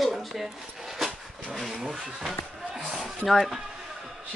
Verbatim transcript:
Here. Not anymore, she said. No.